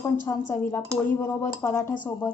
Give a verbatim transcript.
पण छान चवीला पोळी बरोबर, पराठ्यासोबत